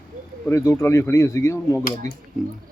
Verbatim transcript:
ਪਰ ਇਹ ਦੋ ਟਰਾਲੀਆਂ ਖੜੀਆਂ ਸੀਗੀਆਂ, ਉਹਨੂੰ ਅੱਗ ਲੱਗ ਗਈ।